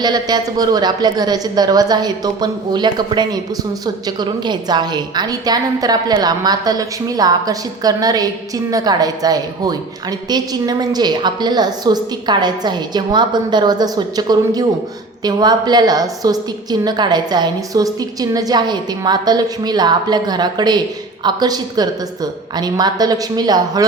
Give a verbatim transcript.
आपल्याला त्याचबरोबर आपल्या घराचे दरवाजा आहे तो पण ओल्या कपड्याने पुसून स्वच्छ करून घ्यायचा आहे आणि त्यानंतर आपल्याला माता लक्ष्मीला आकर्षित करणारे एक चिन्ह काढायचं आहे. होय, आणि ते चिन्ह म्हणजे आपल्याला स्वस्तिक काढायचं आहे. जेव्हा आपण दरवाजा स्वच्छ करून घेऊ तेव्हा आपल्याला स्वस्तिक चिन्ह काढायचं आहे आणि स्वस्तिक चिन्ह जे आहे ते माता लक्ष्मीला आपल्या घराकडे आकर्षित करत असतं आणि माता लक्ष्मीला हळद